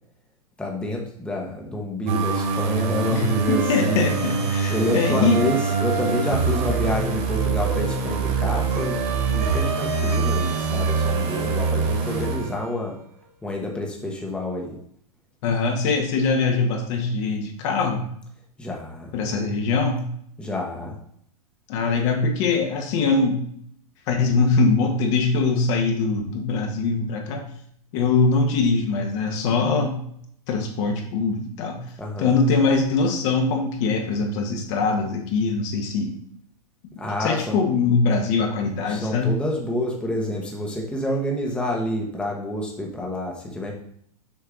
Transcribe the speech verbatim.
tá dentro da, do umbigo da Espanha, né? Vamos dizer assim. Eu lembro uma vez, eu também já fiz uma viagem de Portugal para a Espanha de carro, foi bem tranquilo, sabe? Só para a gente organizar uma, uma ida para esse festival aí. Aham, você, você já viajou bastante de, de carro Já, para essa região? já. Ah, legal, porque assim, eu faz um bom tempo, desde que eu saí do, do Brasil e vim pra cá, eu não dirijo mais, né? Só transporte público e tal. Então eu Aham. não tenho mais noção como que é, por exemplo, as estradas aqui, não sei se. Se é Ah, tipo são, no Brasil a qualidade, são sabe? todas boas, por exemplo, se você quiser organizar ali para agosto e para lá, se tiver